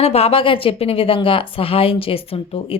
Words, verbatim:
మన బాబాగారు చెప్పిన విధంగా సహాయం చేస్తుంటూ